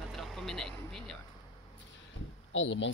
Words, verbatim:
Jeg har dratt på min egen bil i hvert fall.